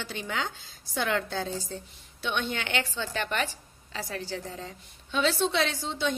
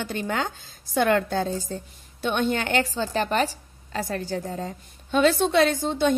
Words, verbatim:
ગણતરીમાં સરળતા રહેશે। તો અહીંયા x વત્તા પાંચ આ સાઈડ જતા રહ્યા। હવે શું કરીશું તો